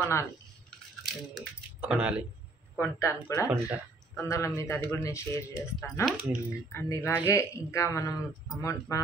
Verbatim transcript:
కొనాలి కొనాలి కొంటాను కూడా తొందరలో మీతో అది కూడా నేను షేర్ చేస్తాను. అండ్ ఇలాగే ఇంకా మనం అమౌంట్